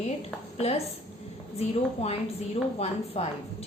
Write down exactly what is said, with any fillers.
Eight plus zero point zero one five.